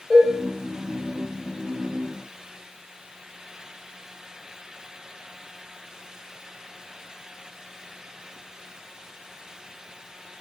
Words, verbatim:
(no speech)